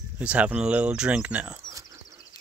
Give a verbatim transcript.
who's having a little drink now.